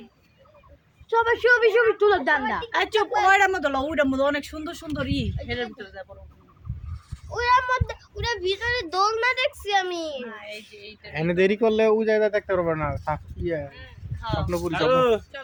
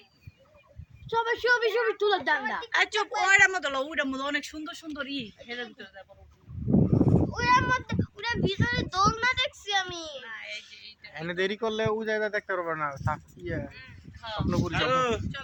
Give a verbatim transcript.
সবাই সবই সবই তুলার দাম না আচ্ছা ওইটার মধ্যে লো ওইটার মধ্যে অনেক সুন্দর সুন্দর ই এর ভিতরে যা পড়ো ওইটার মধ্যে ওইটার ভিতরে দোলনা দেখছি আমি হ্যাঁ এই যে এইটা এনে দেরি করলে ওই জায়গাটা দেখতে পারবে না ইয়া স্বপ্নপুরি